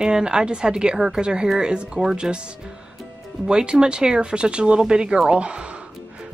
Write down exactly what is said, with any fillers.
and I just had to get her because her hair is gorgeous. Way too much hair for such a little bitty girl.